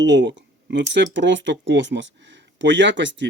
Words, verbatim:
головок. Ну це просто космос. По якості